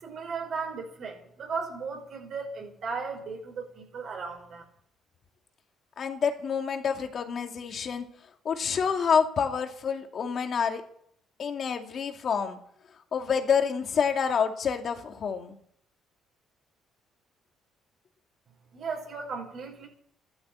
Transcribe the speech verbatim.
Similar than different because both give their entire day to the people around them. And that moment of recognition would show how powerful women are in every form, or whether inside or outside the home. Yes, you are completely